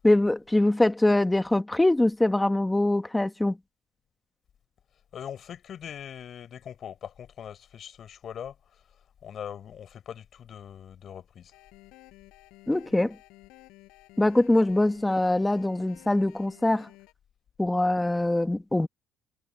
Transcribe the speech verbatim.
Mais vous- puis vous faites euh, des reprises ou c'est vraiment vos créations? Euh, on fait que des, des compos. Par contre, on a fait ce choix-là. On a, on fait pas du tout de, de reprise. Ok. Bah écoute, moi je bosse euh, là dans une salle de concert pour euh, au